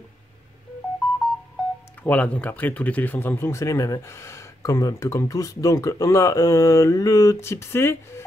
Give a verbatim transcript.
Voilà, donc après, tous les téléphones Samsung, c'est les mêmes, hein, comme, un peu comme tous. Donc, on a euh, le type C.